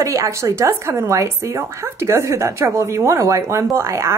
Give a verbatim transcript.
hoodie actually does come in white, so you don't have to go through that trouble if you want a white one. But I